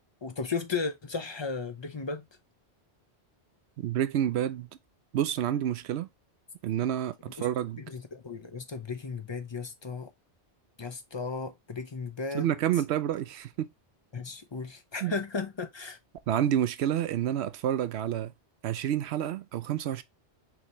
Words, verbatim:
طب شفت صح بريكنج باد؟ بريكنج باد. بص انا عندي مشكله ان انا اتفرج. فكرة طويلة يا اسطى، بريكنج باد يا اسطى. يا اسطى بريكنج سيبنا باد. اكمل طيب رايي. ماشي قول. انا عندي مشكله ان انا اتفرج على عشرين حلقه او خمسة وعشرين